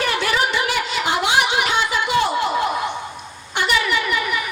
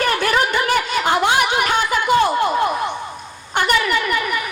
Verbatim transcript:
के विरुद्ध में आवाज उठा सको। अगर